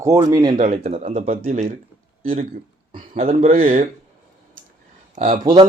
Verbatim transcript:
கோல் மீன் என்று அழைத்தனர். அந்த பத்தியில் இருக்கு இருக்குது அதன் பிறகு புதன்